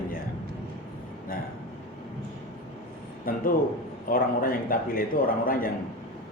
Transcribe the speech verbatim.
Ya. Nah, tentu orang-orang yang kita pilih itu orang-orang yang